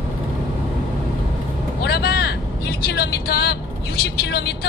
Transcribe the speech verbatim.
오라방 일 킬로미터 앞 육십 킬로미터